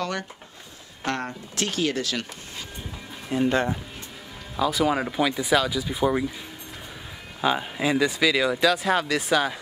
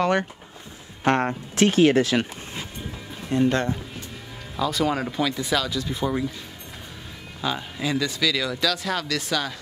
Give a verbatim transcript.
uh, Tiki edition. And uh, I also wanted to point this out just before we uh, end this video. It does have this uh,